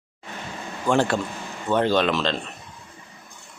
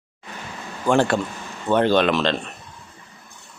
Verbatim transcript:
வணக்கம். வாழ்க வளமுடன்.